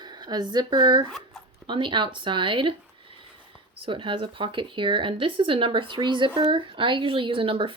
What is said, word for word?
a zipper on the outside. So it has a pocket here, and this is a number three zipper. I usually use a number